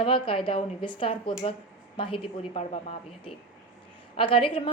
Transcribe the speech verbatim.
નવા કાયદાઓની વિસ્તારપૂર્વક માહિતી પૂરી પાડવામાં આવી હતી. આ કાર્યક્રમમાં